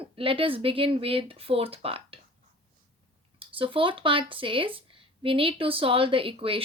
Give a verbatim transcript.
let us begin with fourth part. So fourth part says we need to solve the equation